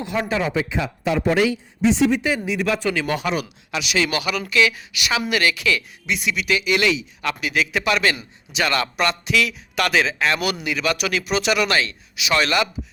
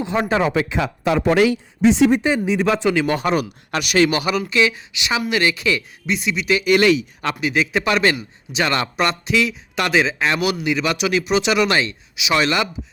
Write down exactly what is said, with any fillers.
ঘন্টার অপেক্ষা, তারপরেই বিসিবিতে নির্বাচনী মহারণ। আর সেই মহারণকে সামনে রেখে বিসিবিতে এলেই আপনি দেখতে পারবেন যারা প্রার্থী তাদের এমন নির্বাচনী প্রচারণায় সয়লাভ